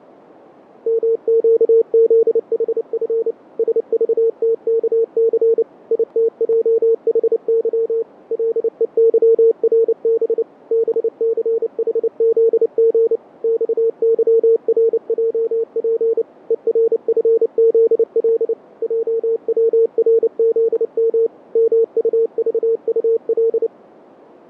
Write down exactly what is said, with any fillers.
(no speech)